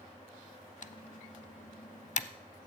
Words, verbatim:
(no speech)